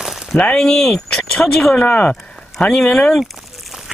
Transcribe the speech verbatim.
라인이 축 처지거나 아니면은